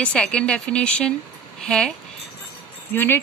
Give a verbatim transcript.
ये second definition है unit